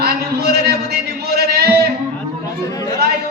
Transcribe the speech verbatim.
ನಿಮ್ಮೂರನೇ ಬುದ್ಧಿ ನಿಮ್ಮೂರನೇ